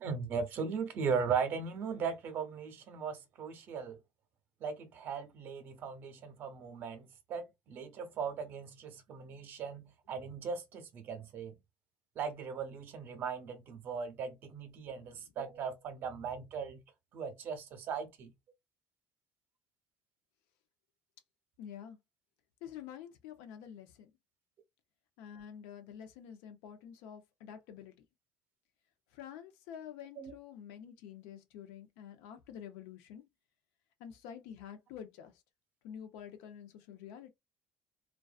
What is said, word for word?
Hmm, absolutely, you're right. And you know that recognition was crucial. Like it helped lay the foundation for movements that later fought against discrimination and injustice, we can say. Like the revolution reminded the world that dignity and respect are fundamental to a just society. Yeah. This reminds me of another lesson, and uh, the lesson is the importance of adaptability. France uh, went through many changes during and after the revolution, and society had to adjust to new political and social reality.